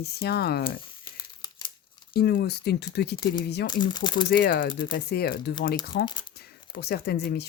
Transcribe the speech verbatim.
Euh, C'était une toute petite télévision. Il nous proposait euh, de passer euh, devant l'écran pour certaines émissions.